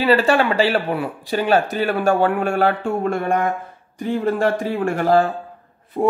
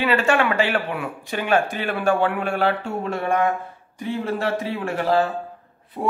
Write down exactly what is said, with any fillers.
three எடுத்தா நம்ம டைல போடணும் சரிங்களா த்ரீ விழுந்தா ஒன் விழுகலாம் டூ விழுகலாம் த்ரீ விழுந்தா த்ரீ விழுகலாம் ஃபோர்